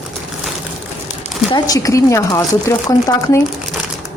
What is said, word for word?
Датчик рівня газу трьохконтактний.